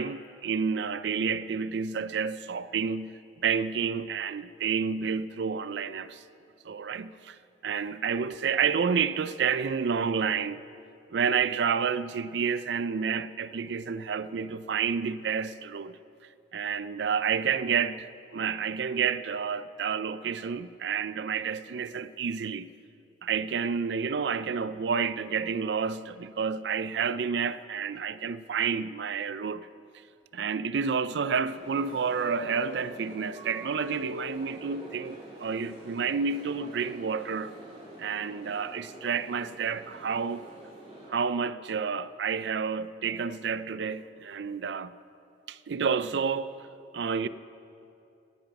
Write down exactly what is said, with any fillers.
in uh, daily activities such as shopping, banking, and paying bill through online apps. So, right, and I would say I don't need to stand in long line when I travel. G P S and map application help me to find the best route, and uh, I can get my I can get uh, the location and my destination easily. I can, you know, I can avoid getting lost because I have the map and I can find my route. And it is also helpful for health and fitness. Technology remind me to think, or you remind me to drink water, and uh, it's track my step, how how much uh, I have taken step today, and uh, it also uh,